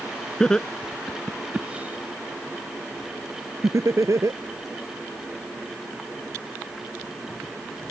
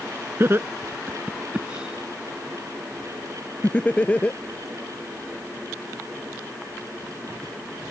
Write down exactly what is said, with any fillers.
(no speech)